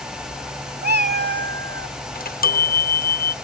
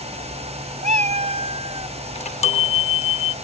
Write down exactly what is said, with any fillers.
(no speech)